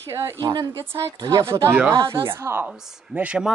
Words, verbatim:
Ihnen gezeigt habe, da war das Haus.